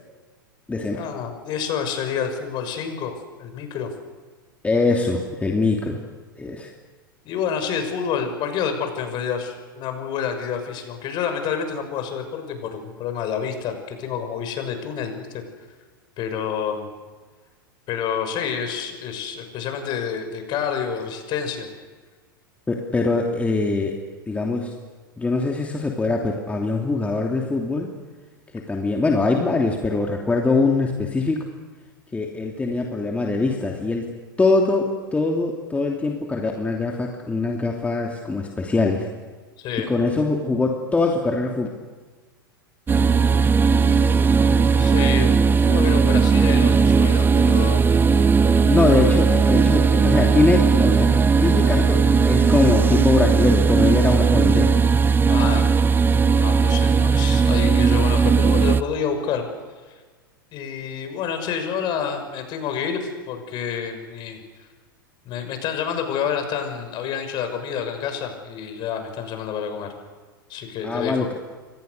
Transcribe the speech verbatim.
de semana. Ah, eso sería el fútbol cinco, el micro. Eso, el micro. Ese. Y bueno, sí, el fútbol, cualquier deporte en realidad es una muy buena actividad física. Aunque yo lamentablemente no puedo hacer deporte por el problema de la vista, que tengo como visión de túnel, ¿viste? Pero, pero sí, es, es especialmente de, de cardio, de resistencia. Pe- Pero, eh, digamos, yo no sé si esto se puede, pero había un jugador de fútbol que también, bueno, hay varios, pero recuerdo un específico que él tenía problemas de vistas y él todo, todo, todo el tiempo cargaba unas gafas, unas gafas como especiales. Sí. Y con eso jugó toda su carrera de fútbol. Sí, creo que era un brasilero, no sé si era argentino. No, de hecho, de hecho, o sea, tiene, o sea, físicamente es como tipo brasileño, como él era una colombiana. Ah, no, no sé, no es alguien que yo conozco, pero bueno, lo podría buscar. Y bueno, che, yo ahora me tengo que ir porque mi- me, me están llamando porque ahora están, habían hecho la comida acá en casa y ya me están llamando para comer. Así que te Ah, vale, dejo.